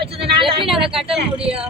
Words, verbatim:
எப்படி நாங்க கட்ட முடியும்?